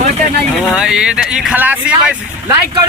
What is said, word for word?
ये खलासी लाइक करो।